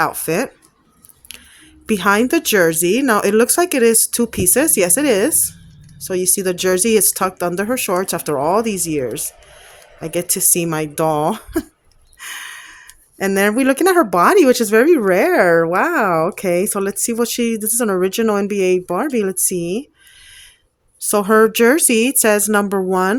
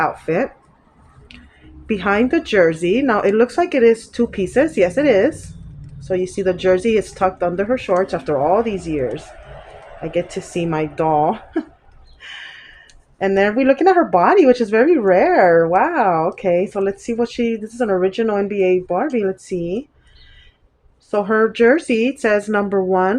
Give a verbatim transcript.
outfit. Behind the jersey, now it looks like it is two pieces. Yes, it is. So you see the jersey is tucked under her shorts. After all these years, I get to see my doll. And then we're looking at her body, which is very rare. Wow. Okay, so let's see what she, this is an original N B A Barbie. Let's see. So her jersey, it says number one.